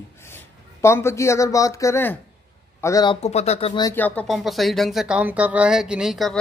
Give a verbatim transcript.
pump की अगर बात करें, अगर आपको पता करना है कि आपका पंप सही ढंग से काम कर रहा है कि नहीं कर रहा है,